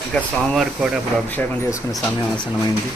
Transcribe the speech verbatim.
ఇంకా స్వామివారికి కూడా ఇప్పుడు అభిషేకం చేసుకునే సమయం ఆసన్నమైంది.